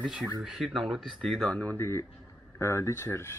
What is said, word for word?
Dici riuscire a download questi danno di di cerci.